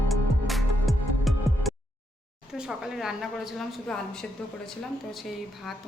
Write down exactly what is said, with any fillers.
তো সকালে রান্না করেছিলাম, শুধু আলু সেদ্ধ করেছিলাম, তো সেই ভাত